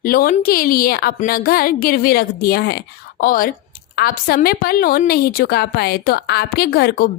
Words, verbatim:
loan के लिए अपना घर गिरवी रख दिया है और आप समय पर लोन नहीं चुका पाए तो आपके घर को